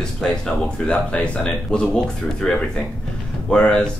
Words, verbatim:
this place, now walk through that place, and it was a walkthrough through everything. Whereas